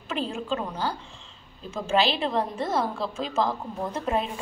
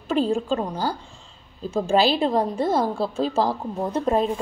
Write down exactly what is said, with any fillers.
எப்படி இருக்கணும்னா இப்போ பிரைடு வந்து அங்கே போய் பார்க்கும்போது பிரைடோட